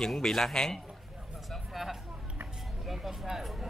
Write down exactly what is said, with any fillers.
những vị La Hán.